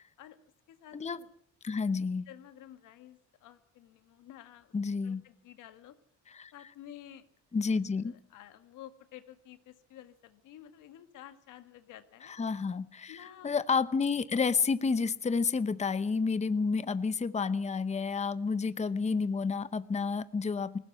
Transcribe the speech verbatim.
और उसके साथ मतलब हाँ जी। गरमा-गरम राइस और फिर निमोना उसके जी। ऊपर से घी डाल लो। साथ में जी, जी। अ, वो पोटैटो की क्रिस्पी वाली सब्ज़ी मतलब एकदम चार चाँद लग जाता है। हाँ, हाँ। इतना मतलब आपने रेसिपी जिस तरह से बताई मेरे मुँह में अभी से पानी आ गया है। आप मुझे कब ये निमोना अपना जो आप